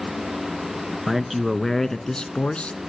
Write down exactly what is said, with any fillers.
Aren't you aware that this force